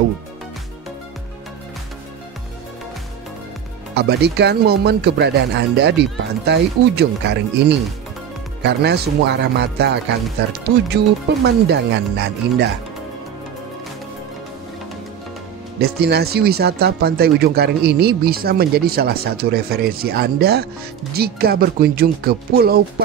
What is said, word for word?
Abadikan momen keberadaan Anda di pantai Ujung Karing ini, karena semua arah mata akan tertuju pemandangan nan indah. Destinasi wisata pantai Ujung Karing ini bisa menjadi salah satu referensi Anda jika berkunjung ke Pulau